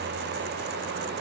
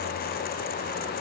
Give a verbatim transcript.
(no speech)